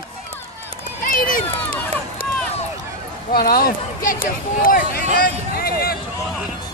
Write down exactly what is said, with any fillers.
Come on, Alan. Get your four.